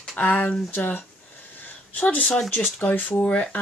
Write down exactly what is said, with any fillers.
and uh, so I decided just to go for it.